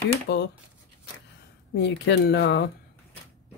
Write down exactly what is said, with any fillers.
pupil. You can uh,